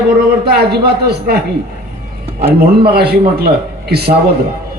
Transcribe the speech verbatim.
बरोबर तर अजिबातच नाही. आणि म्हणून मग अशी म्हटलं की सावध राहा.